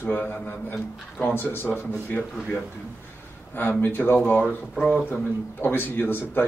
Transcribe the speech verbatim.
So en en en kanse is hulle gaan dit weer probeer doen. Ehm um, het julle al daar gepraat? I mean, obviously julle se tyd